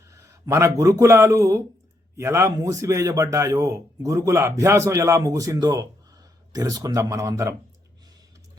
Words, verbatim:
మన గురుకులాలు ఎలా మూసివేయబడ్డాయో, గురుకుల అభ్యాసం ఎలా ముగిసిందో తెలుసుకుందాం మనం అందరం.